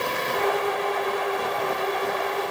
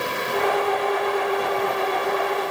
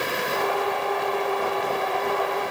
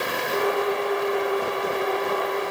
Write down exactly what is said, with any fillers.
(no speech)